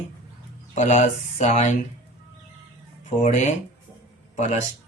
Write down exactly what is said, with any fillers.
plus sine four A plus